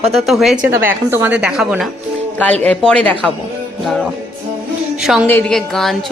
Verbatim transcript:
কথা তো হয়েছে, তবে এখন তোমাদের দেখাবো না, কাল পরে দেখাবো। দাঁড়াও, সঙ্গে এদিকে গান